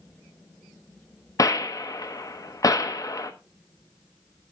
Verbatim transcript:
(no speech)